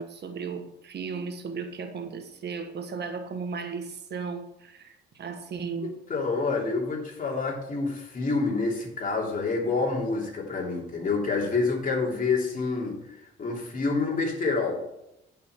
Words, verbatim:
sobre o filme, sobre o que aconteceu, que você leva como uma lição, assim. Então, olha, eu vou te falar que o filme, nesse caso, aí, é igual a música para mim, entendeu? Que às vezes eu quero ver, assim, um filme, um besterol.